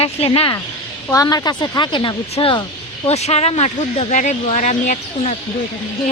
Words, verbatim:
আসলে না ও আমার কাছে থাকে না, বুঝছো? ও সারা মাঠ উদ্যোগ বেড়াইবো আর আমি এক কোনা ধরে থাকি।